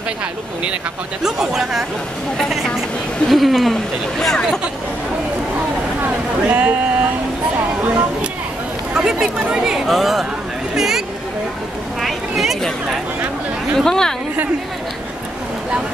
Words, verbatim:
ไปถ่ายรูปหมูนี้นะครับเขาจะรูปหมูนะคะหมูเป็นหนึ่งสองเอาพี่ปิ๊กมาด้วยดิเออพี่ปิ๊กพี่ปิ๊กอยู่ข้างหลัง